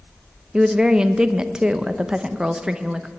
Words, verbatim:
He was very indignant, too, at the peasant girl's drinking liquor.